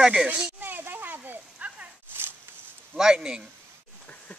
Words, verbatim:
I guess. They have it. Okay. Lightning.